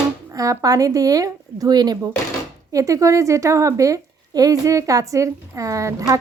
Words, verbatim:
পানি দিয়ে ধুয়ে নেব। এতে করে যেটা হবে, এই যে কাচের ঢাকা